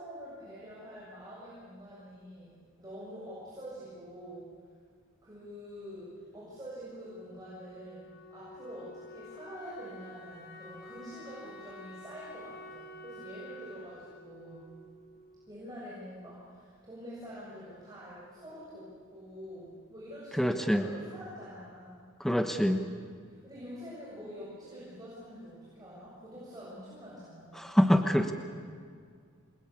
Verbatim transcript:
서로를 배려할 마음의 공간이 너무 없어지고 그 없어진 그 공간을 앞으로 어떻게 살아야 되냐는 그런 근심과 걱정이 쌓인 것 같아요. 그래서 예를 들어가지고 옛날에는 막 동네 사람들도 다 알고 서로 돕고 뭐 이런 식으로 그렇지. 살았잖아. 그렇지. 근데 요새는 뭐 옆집에 누가 사는지 어떻게 알아? 고독사 엄청 많잖아. 그렇지.